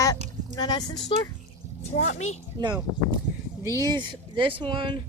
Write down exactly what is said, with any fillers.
At ninety-nine cent store? Want me? No. These, this one